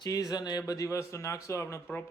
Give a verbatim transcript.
cheese અને એ બધી વસ્તુ નાખશું આપણે પ્રોપર